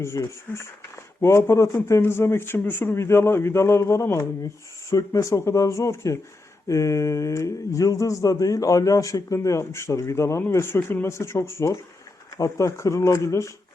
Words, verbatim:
Çözüyorsunuz. Bu aparatın temizlemek için bir sürü vidalar, vidalar var ama sökmesi o kadar zor ki e, yıldız da değil alyan şeklinde yapmışlar vidalarını ve sökülmesi çok zor. Hatta kırılabilir.